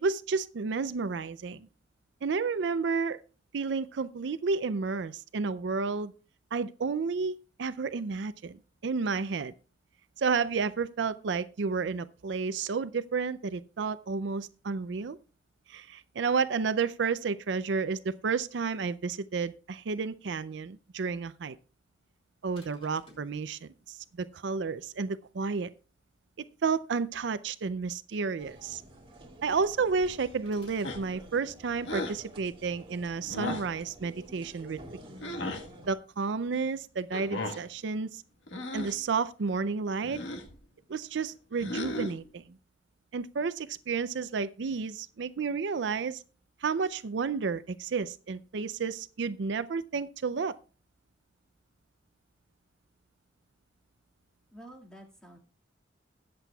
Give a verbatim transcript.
was just mesmerizing. And I remember feeling completely immersed in a world I'd only ever imagined in my head. So, have you ever felt like you were in a place so different that it felt almost unreal? You know what? Another first I treasure is the first time I visited a hidden canyon during a hike. Oh, the rock formations, the colors, and the quiet. It felt untouched and mysterious. I also wish I could relive my first time participating in a sunrise meditation retreat. The calmness, the guided sessions, and the soft morning light, it was just rejuvenating. And first experiences like these make me realize how much wonder exists in places you'd never think to look. Well, that sounds